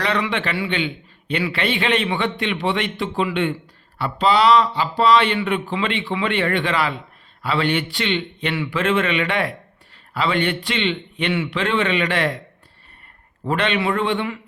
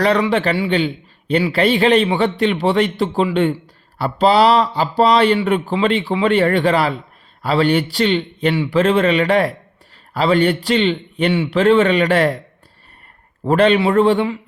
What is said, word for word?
வளர்ந்த கண்கள் என் கைகளை முகத்தில் புதைத்து கொண்டு அப்பா அப்பா என்று குமரி குமரி அழுகிறாள். அவள் எச்சில் என் பெருவிரலிட அவள் எச்சில் என் பெருவிரலிட உடல் முழுவதும்